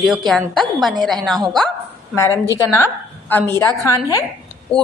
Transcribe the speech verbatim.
Video के अंत तक बने रहना होगा। मैडम जी का नाम अमीरा खान है।